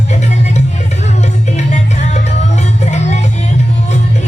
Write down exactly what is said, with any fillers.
(no speech)